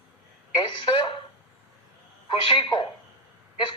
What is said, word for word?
इस खुशी को, इस